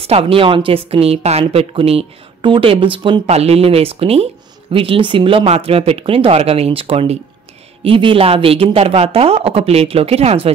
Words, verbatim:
స్టవ్ని ఆన్ చేసుకుని పాన్ పెట్టుకుని టూ టేబుల్ స్పూన్ పల్లీల్ని వేసుకుని వీటిని సిమ్లో మాత్రమే పెట్టుకుని దోరగా వేయించుకోండి. ఇవి ఇలా వేగిన తర్వాత ఒక ప్లేట్లోకి ట్రాన్స్ఫర్